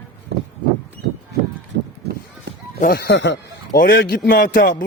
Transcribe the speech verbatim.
Oraya gitme hata.